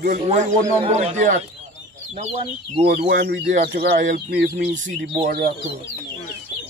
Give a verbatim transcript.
Good, what, what number we there at? No one. Good, one we there to help me if me see the border.